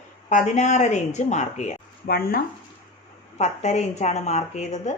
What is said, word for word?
പതിനാറര inch mark ചെയ്യാം. വണ്ണം പത്തര ഇഞ്ചാണ് മാർക്ക് ചെയ്തത്.